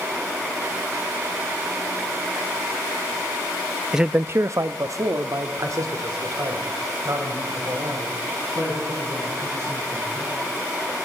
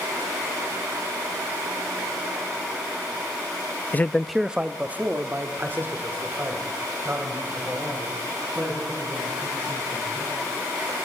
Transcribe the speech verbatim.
It had been purified before by process which was the fire, not only the water, but